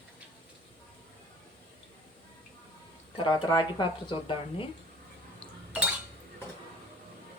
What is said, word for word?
తర్వాత రాగి పాత్ర చూద్దామండి.